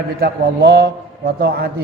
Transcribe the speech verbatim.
bi taqwallah wa ta'ati